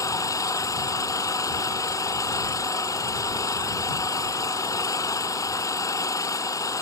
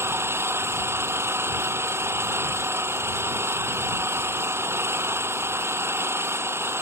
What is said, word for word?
(no speech)